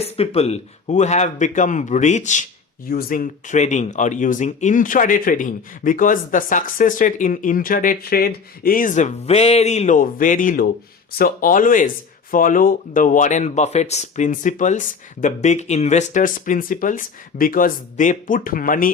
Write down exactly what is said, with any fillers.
people who have become rich using trading or using intraday trading, because the success rate in intraday trade is very low, very low. So always follow the Warren Buffett's principles, the big investors' principles, because they put money